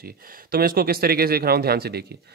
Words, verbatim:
ठीक है, तो मैं इसको किस तरीके से लिख रहा हूँ ध्यान से देखिए।